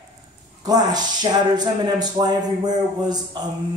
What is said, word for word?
Glass shatters, M and M's fly everywhere. It was amazing.